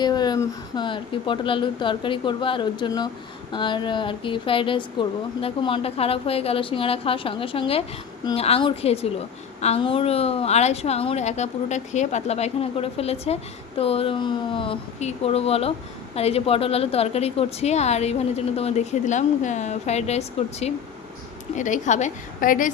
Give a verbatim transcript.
আর কি পটল আলুর তরকারি করবো আর ওর জন্য আর আর কি ফ্রাইড রাইস করবো। দেখো মনটা খারাপ হয়ে গেল, সিঙ্গাড়া খাওয়ার সঙ্গে সঙ্গে আঙুর খেয়েছিল, আঙুর আড়াইশো আঙুর একা পুরোটা খেয়ে পাতলা পায়খানা করে ফেলেছে। তো কী করবো বলো। আর এই যে পটল আলু তরকারি করছি আর ইভানের জন্য তোমার দেখিয়ে দিলাম ফ্রাইড রাইস করছি, এটাই খাবে। Fried rice